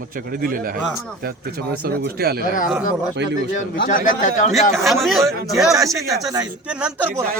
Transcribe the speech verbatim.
आमच्याकडे दिलेले आहेत, त्यात त्याच्यामुळे सर्व गोष्टी आलेल्या आहेत. पहिली गोष्ट